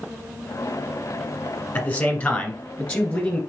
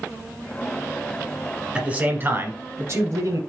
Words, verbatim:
At the same time, the two bleeding